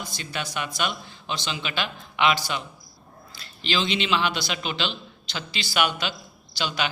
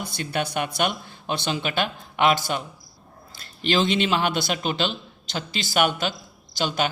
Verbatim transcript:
सिद्धा सात साल और संकटा आठ साल। योगिनी महादशा टोटल छत्तीस साल तक चलता है।